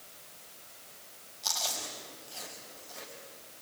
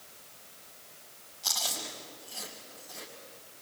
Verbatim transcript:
(no speech)